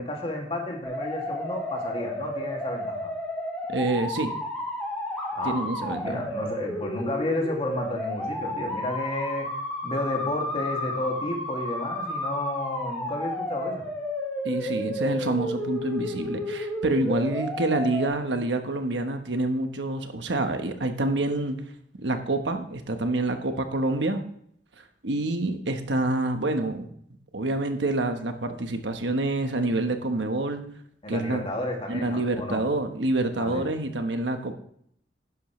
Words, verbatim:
En caso de empate, el primero y el segundo pasarían, ¿no? Tienen esa ventaja. Eh, sí. Ah, tienen esa ventaja. Mira, no sé, pues nunca había ese formato en ningún sitio, tío. Mira que veo deportes de todo tipo y demás y no nunca había escuchado eso. Y sí, ese es el famoso punto invisible. Pero igual que la liga, la liga colombiana tiene muchos, o sea, hay también la Copa, está también la Copa Colombia y está, bueno, obviamente las, las participaciones a nivel de Conmebol, En que la es la, Libertadores en también, la ¿no? ¿O no? Libertador, Libertadores y también la Copa.